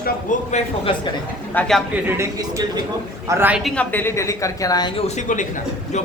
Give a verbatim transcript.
book में focus करें ताकि आपकी रीडिंग की स्किल ठीक हो और राइटिंग आप डेली डेली करके आएंगे, उसी को लिखना जो